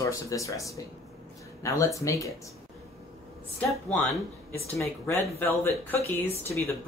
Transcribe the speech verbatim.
source of this recipe. Now let's make it. Step one is to make red velvet cookies to be the